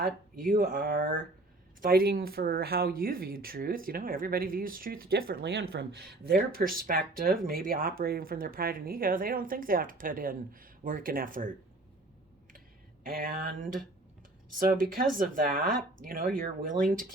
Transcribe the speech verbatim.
You are fighting for how you view truth. You know, everybody views truth differently, and from their perspective, maybe operating from their pride and ego, they don't think they have to put in work and effort. And so because of that, you know, you're willing to